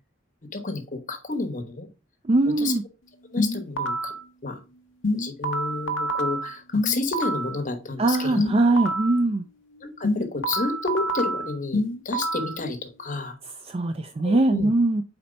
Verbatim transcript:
特にこう過去のもの、うーん。私が手放したものをかまあ、自分のこう学生時代のものだったんあですけれども、あ、はい。うん。なんかやっぱりこうずっと持ってる割に出してみたりとか、そうですね。ううん。ん。